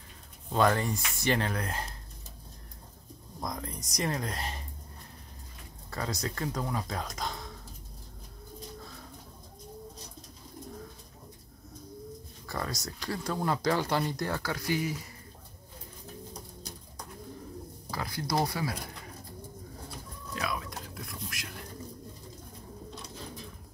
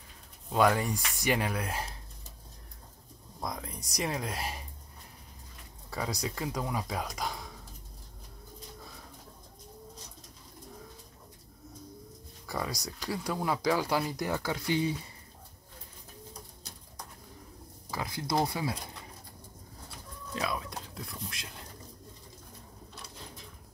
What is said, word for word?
valencienele, valencienele care se cântă una pe alta. Care se cântă una pe alta în ideea că ar fi că ar fi două femele. Ia uite-le pe frumușele.